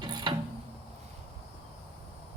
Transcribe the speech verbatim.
(no speech)